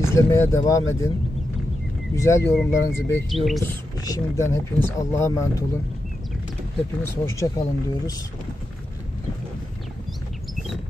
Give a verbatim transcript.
İzlemeye devam edin. Güzel yorumlarınızı bekliyoruz. Şimdiden hepiniz Allah'a emanet olun. Hepiniz hoşça kalın diyoruz.